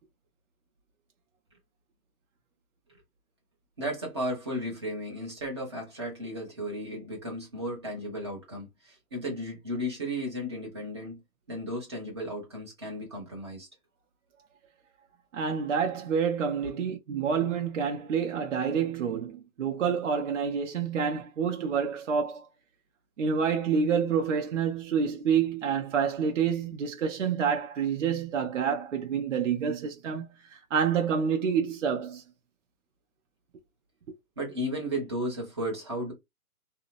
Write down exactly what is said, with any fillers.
That's a powerful reframing. Instead of abstract legal theory, it becomes more tangible outcome. If the ju- judiciary isn't independent, then those tangible outcomes can be compromised. And that's where community involvement can play a direct role. Local organizations can host workshops, invite legal professionals to speak, and facilitate discussion that bridges the gap between the legal system and the community itself. But even with those efforts, how do,